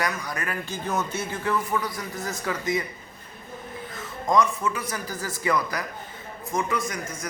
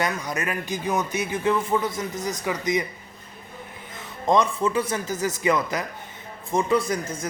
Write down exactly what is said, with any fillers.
Enzyme हरे रंग की क्यों होती है? क्योंकि वो फोटोसिंथेसिस करती है। और फोटोसिंथेसिस क्या होता है? फोटोसिंथेसिस